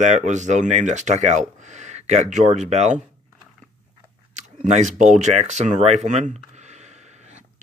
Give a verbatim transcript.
That was the name that stuck out. Got George Bell. Nice Bo Jackson rifleman.